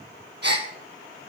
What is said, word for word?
(no speech)